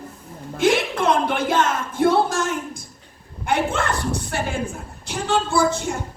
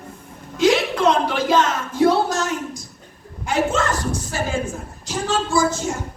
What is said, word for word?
ingqondo yakho, your mind, ayikwazi ukusebenza, cannot work here.